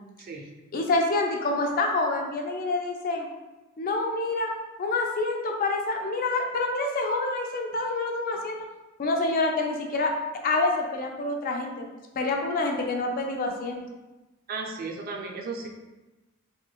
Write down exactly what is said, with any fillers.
Y se siente, y como está joven, vienen y le dicen, no, mira, un asiento para esa, mira, pero mira ese joven ahí sentado y no le da un asiento. Una señora que ni siquiera, a veces pelea por otra gente, pelea por una gente que no ha pedido asiento. Ah, sí, eso también, eso sí.